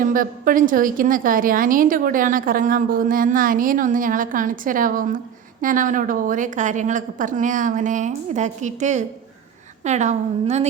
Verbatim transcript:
വരുമ്പോൾ എപ്പോഴും ചോദിക്കുന്ന കാര്യം അനിയൻ്റെ കൂടെയാണ് കറങ്ങാൻ പോകുന്നത്, എന്നാൽ അനിയനൊന്ന് ഞങ്ങളെ കാണിച്ചു തരാമോ എന്ന്. ഞാൻ അവനോട് ഓരോ കാര്യങ്ങളൊക്കെ പറഞ്ഞ് അവനെ ഇതാക്കിയിട്ട് എടാ ഒന്ന്